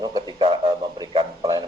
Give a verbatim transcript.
ketika uh, memberikan pelayanan